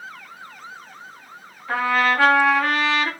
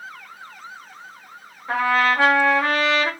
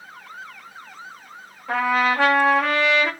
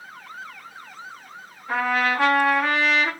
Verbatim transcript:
(no speech)